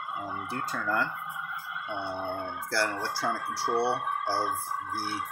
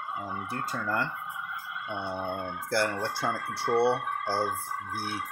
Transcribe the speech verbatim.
um, do turn on. Uh, it's got an electronic control of the